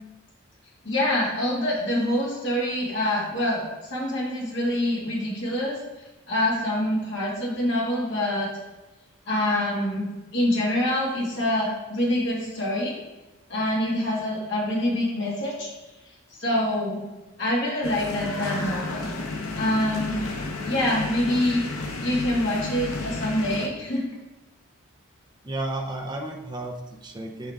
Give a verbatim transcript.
Yeah, all the the whole story, uh well, sometimes it's really ridiculous, uh some parts of the novel, but um in general it's a really good story, and it has a, a really big message. So I really like that that novel. um yeah, maybe you can watch it someday. Yeah, I, I might have to check it.